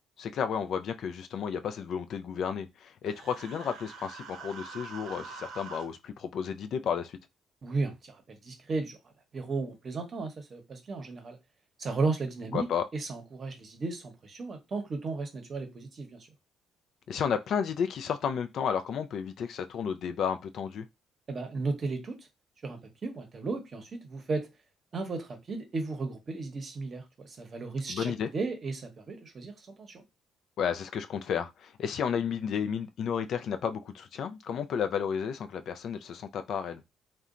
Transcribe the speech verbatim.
C'est clair, ouais, on voit bien que justement il y a pas cette volonté de gouverner. Et tu crois que c'est bien de rappeler ce principe en cours de séjour, heu, si certains, bah, osent plus proposer d'idées par la suite? Oui, un petit rappel discret, du genre à l'apéro ou en plaisantant, hein, ça, ça passe bien en général. Ça relance la Pourquoi dynamique pas? et ça encourage les idées sans pression, hein, tant que le ton reste naturel et positif, bien sûr. Et si on a plein d'idées qui sortent en même temps, alors comment on peut éviter que ça tourne au débat un peu tendu? Eh ben, notez-les toutes sur un papier ou un tableau, et puis ensuite, vous faites un vote rapide et vous regroupez les idées similaires. Tu vois, ça valorise Bonne chaque idée. idée et ça permet de choisir sans tension. Ouais, c'est ce que je compte faire. Et si on a une idée min minoritaire qui n'a pas beaucoup de soutien, comment on peut la valoriser sans que la personne, elle se sente à part, elle?